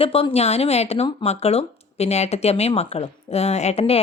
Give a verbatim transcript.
ഇതിപ്പം ഞാനും ഏട്ടനും മക്കളും പിന്നെ ഏട്ടത്തിയമ്മയും മക്കളും ഏട്ടൻ്റെ